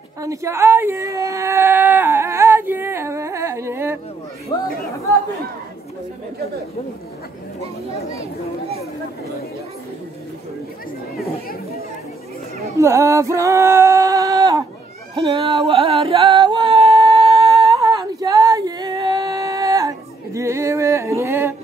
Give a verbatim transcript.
أنك لا فرح احنا وراوان جايين ديويني